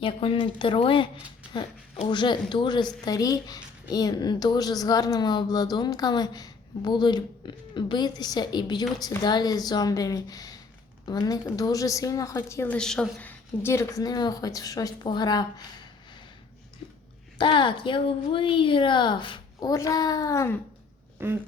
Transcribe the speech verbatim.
як вони троє вже дуже старі і дуже з гарними обладунками будуть битися і б'ються далі з зомбіями. Вони дуже сильно хотіли, щоб Дірк з ними хоч в щось пограв. Так, я виграв! Ура!